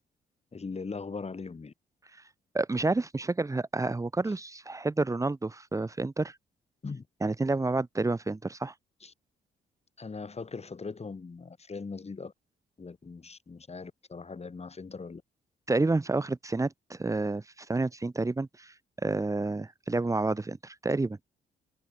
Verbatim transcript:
اللي لا غبار عليهم يعني. مش عارف، مش فاكر ه- هو كارلوس حضر رونالدو في في انتر؟ يعني اتنين لعبوا مع بعض تقريبا في انتر، صح؟ انا فاكر فترتهم في ريال مدريد اكتر، لكن مش مش عارف بصراحة لعب معاه في انتر ولا لا. تقريبا في اواخر التسعينات، آه، في ثمانية وتسعين تقريبا، آه، لعبوا مع بعض في انتر تقريبا.